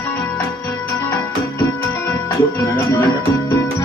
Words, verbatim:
Yuk, naik, naik.